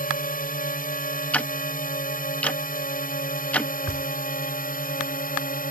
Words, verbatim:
(no speech)